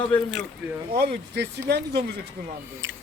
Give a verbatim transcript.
Haberim yoktu ya. Abi tescillendi domuz eti kullandı.